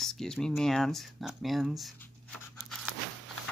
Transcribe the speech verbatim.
excuse me, mans, not men's.